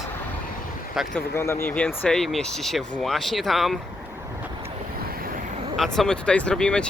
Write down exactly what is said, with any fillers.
Tak to wygląda mniej więcej, mieści się właśnie tam. A co my tutaj zrobimy